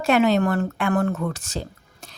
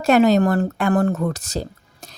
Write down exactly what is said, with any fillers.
কেন এমন এমন ঘটছে।